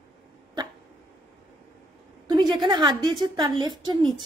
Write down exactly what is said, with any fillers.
তুমি যেখানে হাত দিয়েছো তার লেফটের নিচে